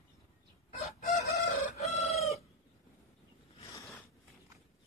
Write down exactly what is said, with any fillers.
(no speech)